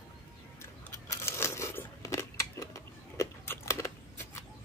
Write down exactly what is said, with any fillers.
(no speech)